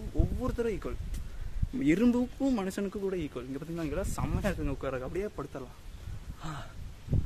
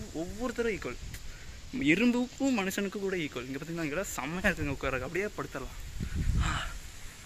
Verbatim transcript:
ஒவ்வொருத்தரும் ஈக்குவல். எறும்புக்கும் மனுஷனுக்கும் கூட ஈக்குவல். இங்கே பார்த்தீங்கன்னா இங்கே செம்மையாக இருக்குங்க உட்கார, அப்படியே படுத்தலாம்.